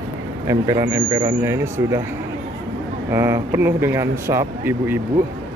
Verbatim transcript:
Emperan-emperannya ini sudah uh, penuh dengan sap ibu-ibu.